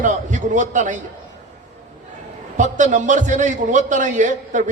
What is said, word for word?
ही गुणवत्ता नाहीये, फक्त नंबर्स येणं ही गुणवत्ता नाहीये तर